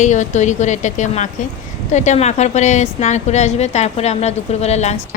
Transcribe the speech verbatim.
তৈরি করে এটাকে মাখে। তো এটা মাখার পরে স্নান করে আসবে, তারপরে আমরা দুপুরবেলা লাঞ্চ